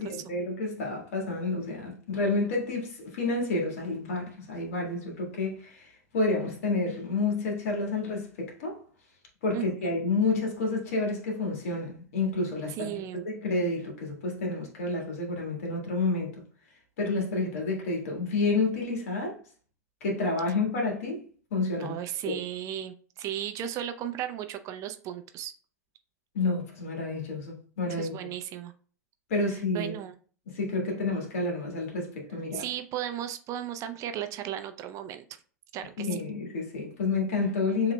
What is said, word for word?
pasó? de lo que estaba pasando. O sea, realmente tips financieros hay varios, hay varios. Yo creo que podríamos tener muchas charlas al respecto porque sí hay muchas cosas chéveres que funcionan, incluso las tarjetas Sí, de crédito, que eso pues tenemos que hablarlo seguramente en otro momento, pero las tarjetas de crédito bien utilizadas, que trabajen para ti, funcionan ay, perfecto. sí, sí, yo suelo comprar mucho con los puntos. No, pues maravilloso, Eso es maravilloso. buenísimo. Pero sí, Bueno, sí creo que tenemos que hablar más al respecto. Mira, sí, podemos, podemos ampliar la charla en otro momento. Claro que sí. sí, sí, sí, pues me encantó, Lina.